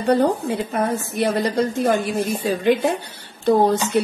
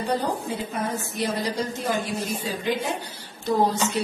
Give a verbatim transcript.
हो मेरे पास ये अवेलेबल थी और ये मेरी फेवरेट है, तो इसके